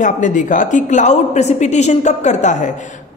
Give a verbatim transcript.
आपने देखा कि क्लाउड प्रेसिपिटेशन कब करता है,